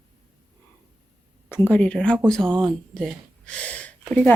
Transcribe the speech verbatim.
분갈이를 하고선 이제 뿌리가